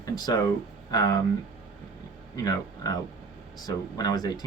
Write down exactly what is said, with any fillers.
And so, um, you know, uh, so when I was eighteen,